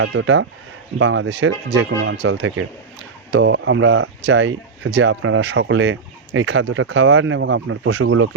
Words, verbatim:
খাদ্যটা বাংলাদেশের যে কোনো অঞ্চল থেকে। তো আমরা চাই যে আপনারা সকলে এই খাদ্যটা খাওয়ান এবং আপনার পশুগুলোকে